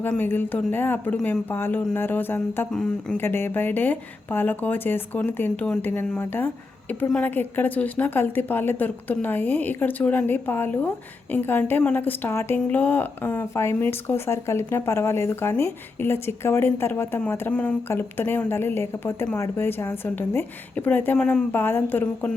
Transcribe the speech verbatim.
మిగులుతుండే. అప్పుడు మేము పాలు ఉన్న రోజంతా ఇంకా డే బై డే పాలకోవా చేసుకొని తింటూ ఉంటుంది అనమాట. ఇప్పుడు మనకి ఎక్కడ చూసినా కల్తీ పాలే దొరుకుతున్నాయి. ఇక్కడ చూడండి పాలు ఇంకా అంటే మనకు స్టార్టింగ్లో ఫైవ్ మినిట్స్కి ఒకసారి కలిపినా పర్వాలేదు, కానీ ఇలా చిక్కబడిన తర్వాత మాత్రం మనం కలుపుతూనే ఉండాలి, లేకపోతే మాడిపోయే ఛాన్స్ ఉంటుంది. ఇప్పుడైతే మనం బాదం తురుముకున్న